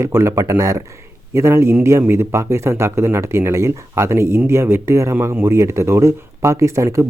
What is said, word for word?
கொல்லப்பட்டனர். இதனால் இந்தியா மீது பாகிஸ்தான் தாக்குதல் நடத்திய நிலையில் அதனை இந்தியா வெற்றிகரமாக முறியடித்ததோடு பாகிஸ்தானுக்கு